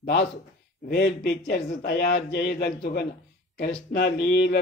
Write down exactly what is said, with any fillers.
దాసు వేల్ pictures తయారు చేయదలుచుకున్న కృష్ణ లీల